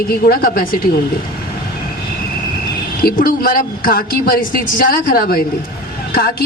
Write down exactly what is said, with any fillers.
కి కూడా కెపాసిటీ ఉంది. ఇప్పుడు మన కాకి పరిస్థితి చాలా ఖరాబ్ అయింది. కాకి